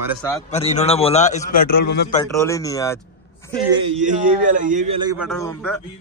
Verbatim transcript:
हमारे साथ, पर इन्होंने बोला इस पेट्रोल पंप में पेट्रोल ही नहीं है आज। ये ये ये भी अलग ये भी अलग पेट्रोल पंप है।